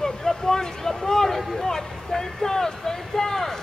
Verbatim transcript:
Get up on it, get up on it. Come on, at the same time, same time.